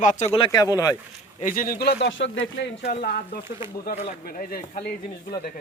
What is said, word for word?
বাচ্চাগুলো কেমন হয় এই জিনিসগুলো দর্শক দেখলে ইনশাআল্লাহ আর দর্শকের বোঝানো লাগবে না। এই যে খালি এই জিনিসগুলো দেখেন।